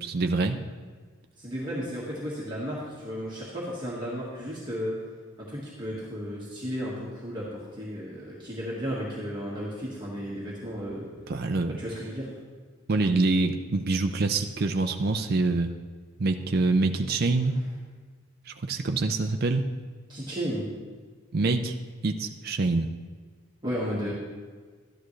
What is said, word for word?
C'est des vrais? C'est des vrais, mais c'est en fait, ouais, c'est de la marque, tu vois? Moi, je cherche pas forcément de la marque, juste, heu, un truc qui peut être, heu, stylé, un peu cool à porter, heu, qui irait bien avec, heu, un outfit, enfin des des vêtements, heu, Bah, enfin, tu le vois ce que je veux dire? moi, les les bijoux classiques que je vois en ce moment, c'est, heu, Make, heu, Make It Chain. Je crois que c'est comme ça que ça s'appelle. Keychain? Make It Chain. Ouais, en mode, heu